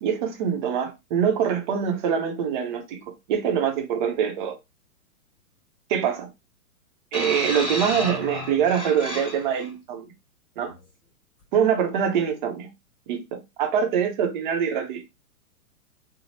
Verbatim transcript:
Y esos síntomas no corresponden solamente a un diagnóstico. Y esto es lo más importante de todo. ¿Qué pasa? Eh, lo que más me explicaron fue el tema del insomnio, ¿no? Una persona tiene insomnio, listo. Aparte de eso, tiene alta